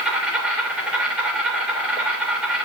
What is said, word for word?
(no speech)